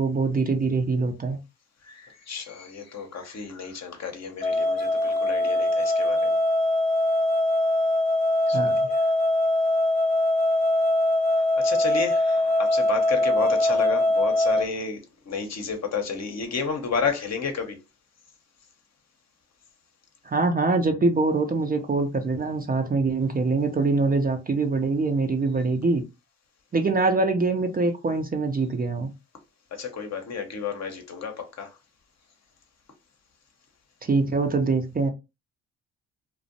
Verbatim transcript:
वो बहुत धीरे धीरे हील होता है। अच्छा, ये तो काफी नई जानकारी है मेरे लिए, मुझे तो बिल्कुल आइडिया नहीं था इसके बारे में। हाँ। अच्छा चलिए, आपसे बात करके बहुत अच्छा लगा, बहुत सारे नई चीजें पता चली। ये गेम हम दोबारा खेलेंगे कभी। हाँ हाँ, जब भी बोर हो तो मुझे कॉल कर लेना, हम साथ में गेम खेलेंगे, थोड़ी नॉलेज आपकी भी बढ़ेगी मेरी भी बढ़ेगी। लेकिन आज वाले गेम में तो एक पॉइंट से मैं जीत गया हूँ। अच्छा कोई बात नहीं, अगली बार मैं जीतूंगा पक्का। ठीक है, वो तो देखते हैं।